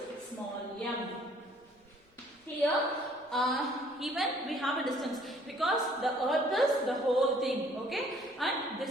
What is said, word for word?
small m. Here uh, even we have a distance because the earth is the whole thing, okay, and this